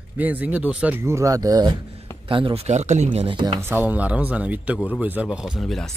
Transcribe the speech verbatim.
Benzinga do'stlar yuradi. Tonirovka qilingan ekan. Salonlarimiz mana bitta ko'rib o'zlar bahosini bilasiz.